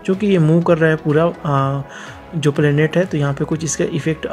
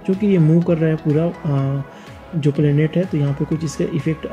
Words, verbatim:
चूँकि ये मूव कर रहा है पूरा आ, जो प्लेनेट है, तो यहाँ पे कुछ इसका इफेक्ट